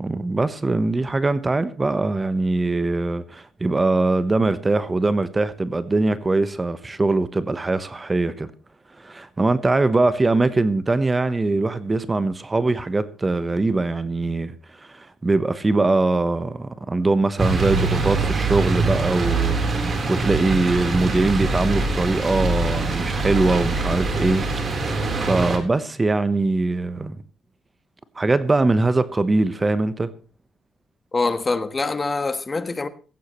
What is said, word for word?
بس لان دي حاجة انت عارف بقى يعني، يبقى ده مرتاح وده مرتاح، تبقى الدنيا كويسة في الشغل وتبقى الحياة صحية كده. انما انت عارف بقى في اماكن تانية يعني الواحد بيسمع من صحابي حاجات غريبة يعني، بيبقى في بقى عندهم مثلا زي ضغوطات في الشغل بقى و... وتلاقي المديرين بيتعاملوا بطريقة مش حلوة ومش عارف ايه. فبس يعني حاجات بقى من هذا القبيل، فاهم انت. اه انا فاهمك. لا انا سمعت كمان